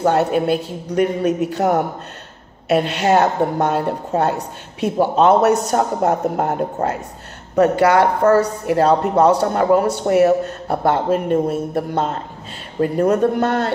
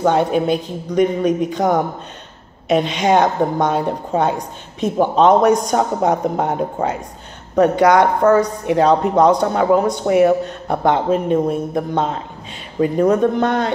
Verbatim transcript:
life and make you literally become and have the mind of Christ. People always talk about the mind of Christ, but God first, and all people always talk about Romans twelve, about renewing the mind. Renewing the mind